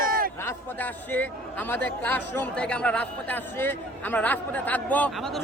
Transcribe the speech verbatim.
রাজপথে আসছি, আমাদের ক্লাসরুম থেকে আমরা রাজপথে আসছি, আমরা রাজপথে থাকবো।